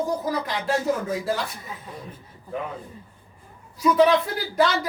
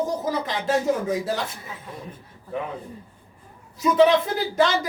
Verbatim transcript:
ko kono ka danjoro do idala shi sutara fini dan